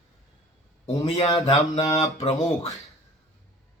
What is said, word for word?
ઉમિયા ધામના પ્રમુખ